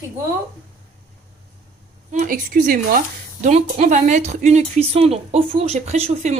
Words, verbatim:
Excusez-moi. Donc on va mettre une cuisson donc au four. J'ai préchauffé mon